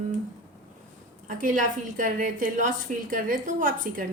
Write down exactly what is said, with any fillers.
अकेला फील कर रहे थे, लॉस्ट फील कर रहे, तो वापसी करनी